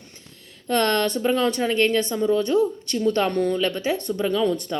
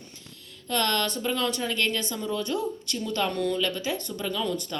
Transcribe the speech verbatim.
శుభ్రంగా ఉంచడానికి ఏం చేస్తాము, రోజు చిమ్ముతాము లేకపోతే శుభ్రంగా ఉంచుతాము.